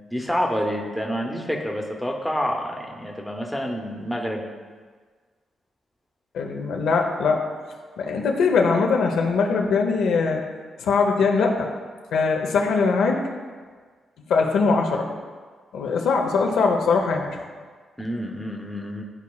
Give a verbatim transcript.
دي صعبة دي، أنت أنا ما عنديش فكرة بس أتوقع يعني هتبقى مثلا المغرب. لا لا، ما انت بتقبل عامة عشان المغرب يعني آه، صعبت يعني لا. آه، الساحل العاج في ألفين وعشرة. صعب، سؤال صعب بصراحة يعني. أمم، أمم، أمم.